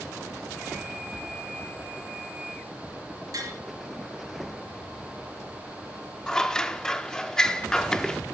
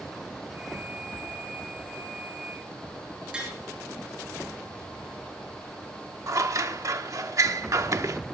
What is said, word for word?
(no speech)